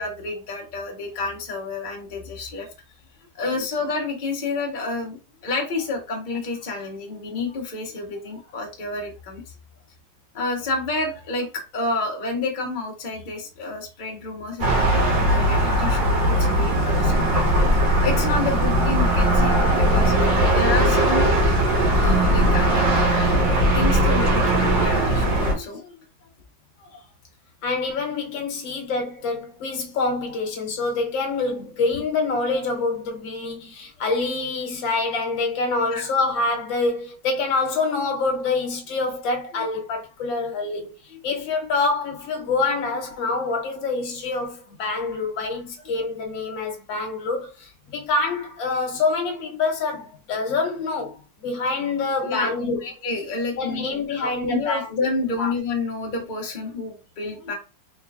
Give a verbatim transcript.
agreed that uh, they can't survive and they just left. Uh, so that we can say that uh, life is uh, completely challenging. We need to face everything, whatever it comes. Uh, somewhere like uh, when they come outside, they uh, spread rumors about a reality show which made us. It's not a good thing we can say because there are some uh, like, uh, things to learn from reality show also. And even we can see that that quiz competition, so they can gain the knowledge about the Willy Ali side, and they can also have the they can also know about the history of that Ali, particular Ali. If you talk, if you go and ask now what is the history of Bangalore, why it came the name as Bangalore, we can't uh, so many people are doesn't know behind the Yeah, Bangalore, completely. Uh, Like the name behind the many of Bangalore. them don't even know the person who built back.